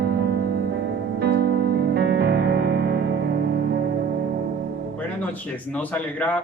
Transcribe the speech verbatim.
Buenas noches, nos alegra